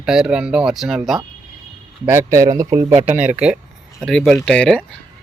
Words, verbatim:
Tyre ரெண்டும் original தான். Back tyre வந்து ஃபுல் பட்டன் இருக்குது, ரீபல் டயரு.